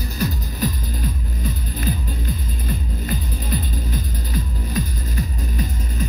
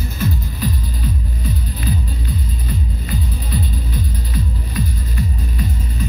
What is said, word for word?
(no speech)